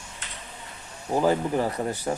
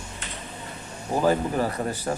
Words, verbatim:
Olay budur arkadaşlar.